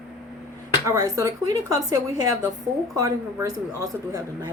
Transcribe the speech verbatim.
All right, so the Queen of Cups here, we have the Fool card in reverse, and we also do have the Knight